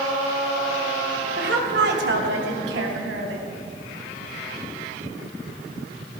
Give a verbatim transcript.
But how could I tell that I didn't care for her a bit?